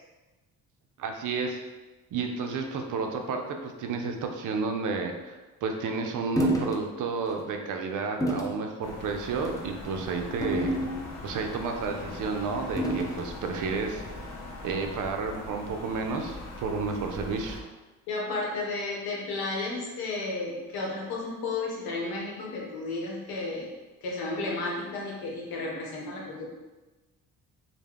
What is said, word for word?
Así es. Y entonces, pues por otra parte, pues tienes esta opción donde pues tienes un producto de calidad a un mejor precio y pues ahí te, pues ahí tomas la decisión, ¿no? De que pues prefieres eh, pagar a lo mejor un poco menos por un mejor servicio. Y aparte de, de playas, ¿qué, qué otras cosas puedo visitar en México que tú digas que, que son emblemáticas y que, y que representan la cultura?